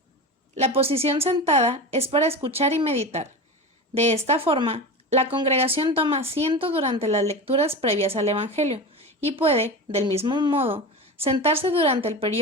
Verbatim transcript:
La posición sentada es para escuchar y meditar. De esta forma, la congregación toma asiento durante las lecturas previas al Evangelio y puede, del mismo modo, sentarse durante el periodo